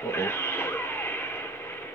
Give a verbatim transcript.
Uh-oh.